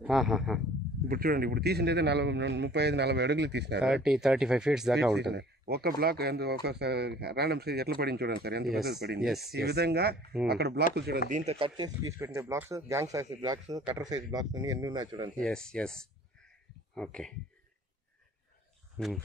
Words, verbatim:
ఇప్పుడు చూడండి, ఇప్పుడు తీసిండేది నలభై ముప్పై ఐదు నలభై అడుగులు తీసినారు. థర్టీ థర్టీ ఫైవ్ ఫీట్స్ దాకా ఉంటుంది. ఒక బ్లాక్ ఒక రాండమ్ సైజ్ ఎట్లా పడింది చూడండి సార్, ఎంత పెద్దది పడింది. ఈ విధంగా అక్కడ బ్లాక్లు చూడండి, దీంతో కట్ చేసి తీసి పెట్టిన blocks, gang size blocks, cutter size blocks అన్ని ఎన్ని ఉన్నాయి చూడండి. Yes yes okay.